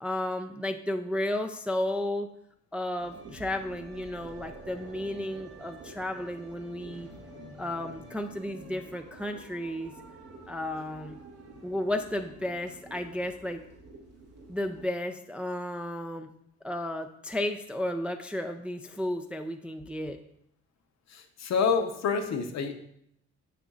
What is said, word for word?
um like the real soul of traveling, you know, like the meaning of traveling when we um come to these different countries. um well, what's the best, I guess, like the best um uh taste or luxury of these foods that we can get. So, Francis, I